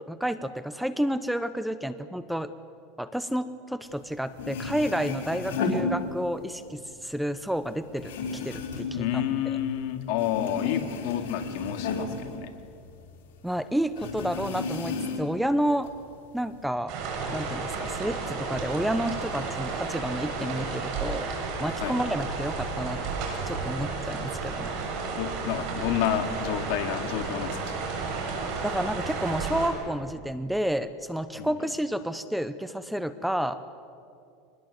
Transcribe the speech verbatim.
若い人っていうか最近の中学受験って本当私の時と違って海外の大学留学を意識する層が出てる来てるって聞いたので、ああいいことな気もしますけどね。まあいいことだろうなと思いつつ、親のなんかなんていうんですか、スレッチとかで親の人たちの立場の意見見てると巻き込まれなくてよかったなってちょっと思っちゃいますけどね。なんかどんな状態な状況ですか？だからなんか結構もう小学校の時点でその帰国子女として受けさせるか